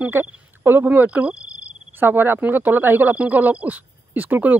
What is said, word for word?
আপোনালোকে অলপ সময় ৱেইট কৰিব। চাব পাৰে আপোনালোকে তলত আহি গ'ল, আপোনালোকে অলপ স্ক্ৰল কৰি